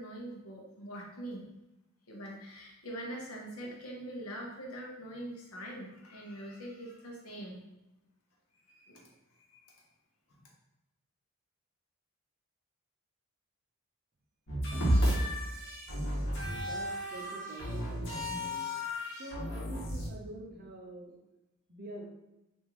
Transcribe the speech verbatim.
knowing bo- botany. Even even a sunset can be loved without knowing science, and music is the same. That's such a powerful perspective. So, even if I don't have be a